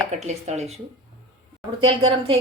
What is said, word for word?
Cutlets તળીશું. આપણું તેલ ગરમ થઈ